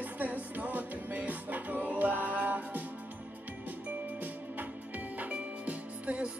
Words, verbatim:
No te mesmo colar. Stess